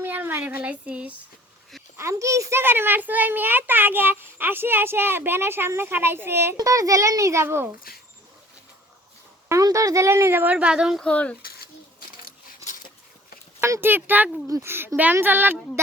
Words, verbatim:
আমি আর মারে ফেলাইছিস আমি কি ইচ্ছা করে মারছো ওই মেয়ে তো আগে আসে আসে ব্যানের সামনে খাড়াইছে তোর জেলে নিয়ে যাব এখন তোর জেলে নিয়ে যাব ওর বাঁধন খোল ঠিকঠাক ব্যায়াম চালা